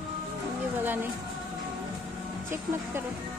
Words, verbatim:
ये वाला नहीं, चेक मत करो।